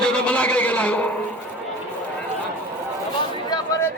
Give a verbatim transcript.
बना के गेला हो